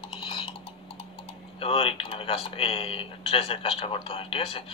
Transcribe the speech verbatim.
এবং রেক্টেঙ্গেলের কাজ এই ট্রেসের কাজটা করতে হয়, ঠিক আছে।